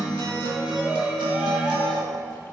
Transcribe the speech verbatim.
(no speech)